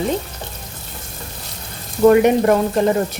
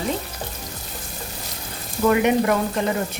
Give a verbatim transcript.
golden brown colour వచ్చి